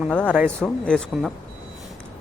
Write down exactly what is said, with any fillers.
కదా రైస్ వేసుకుందాం.